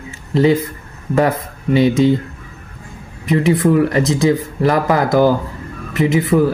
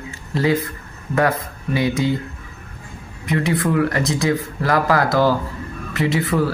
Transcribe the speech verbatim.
live buff နေသည် beautiful adjective လှပသော beautiful